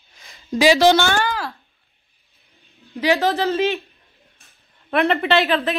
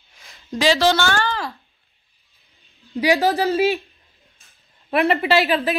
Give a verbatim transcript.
दे दो ना, दे दो जल्दी वरना पिटाई कर देंगे।